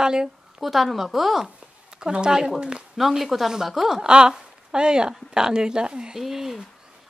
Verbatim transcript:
ताल्यो कोतार्नु भएको नङले कोतार्नु भएको अ आयो या ताल्यो ए